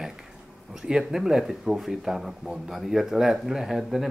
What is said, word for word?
meg. Most ilyet nem lehet egy profétának mondani, ilyet lehet, lehet, de nem